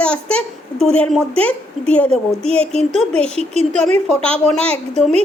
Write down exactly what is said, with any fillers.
আস্তে দুধের মধ্যে দিয়ে দেবো। দিয়ে কিন্তু বেশি কিন্তু আমি ফোটাবো না, একদমই